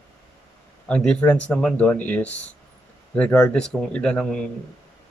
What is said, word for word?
Ang difference naman doon is regardless kung ilan ang